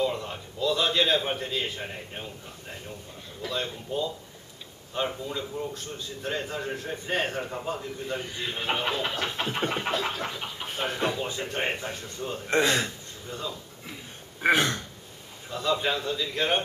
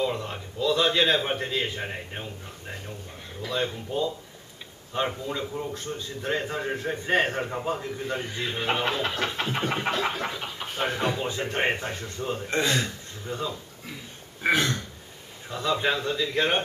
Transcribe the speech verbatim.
Porta che porta dire fratellisce lei non lei non roda un po' far pure quello si dreta je fleta capaz che da dire la roba sai capaz si dreta je sto. Ci vedo. Cosa pianta di gara